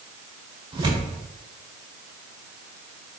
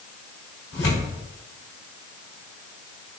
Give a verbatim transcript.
(no speech)